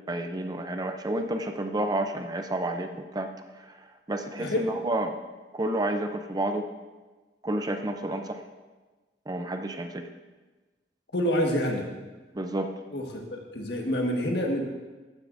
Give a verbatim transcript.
فاهمين وإهانة وحشة وأنت مش هترضاها عشان هيصعب عليك وبتاع. بس تحس إن هو كله عايز ياكل في بعضه، كله شايف نفسه الأنصح ومحدش هيمسكه. كله عايز يقلب. بالظبط. واخد بالك ازاي؟ ما من هنا